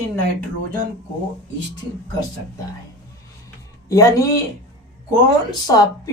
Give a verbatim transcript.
Nitrogen को स्थिर कर सकता है। यानी कौन सा